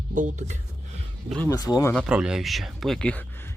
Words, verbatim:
болтик. Другими словами, направляючі, по яких